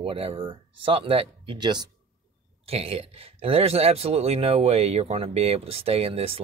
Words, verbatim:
whatever. Something that you just can't hit. And there's absolutely no way you're going to be able to stay in this